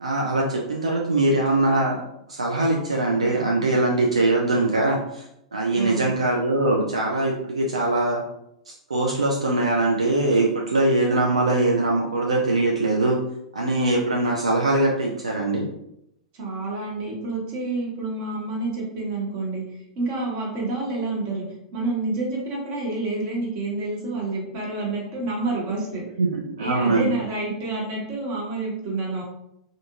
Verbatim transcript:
ఆ! అలా చెప్పిన తర్వాత మీరేమన్నా సలహాలిచ్చారా అండి? అంటే ఇలాంటివి చేయొద్దింకా. ఆహ్, ఇయి హ్మ్. నిజం కాదు. చాలా ఇప్పటికి చాలా పోస్టులొస్తున్నాయి అలాంటియి. ఇప్పట్లో ఏది నమ్మాలో, ఏది నమ్మకూడదో తెలియట్లేదు అని ఎప్పుడన్నా సలహాలు గట్టా ఇచ్చారాండి? చాలా అండి. ఇప్పుడొచ్చి ఇప్పుడు మా అమ్మనే చెప్పిందనుకోండి, ఇంకా వ పెద్దవాళ్ళెలా ఉంటారు, మనం నిజం జెప్పినా కూడా, "ఏ లేదులే నీకేం దెలుసు వాళ్ళు జెప్పారు" అన్నట్టు నమ్మరు ఫస్ట్. ఏ అదేనా అవునండి. రైట్ అన్నట్టు మా అమ్మ జెప్తుంది. నను